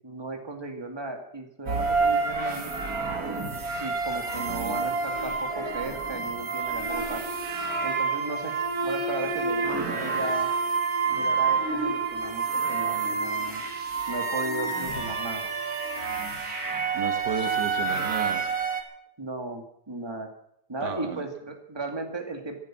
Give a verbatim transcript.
no he conseguido la, y estoy hablando con mis hermanos y como que no van a estar tampoco cerca y ellos vienen allá a Bogotá. Entonces no sé, voy a esperar a que llegue y ya mirar a ver qué solucionamos porque no, no, no he podido solucionar nada. No has podido solucionar nada. No, nada, nada. Ah, Y bueno. pues re- realmente el tiempo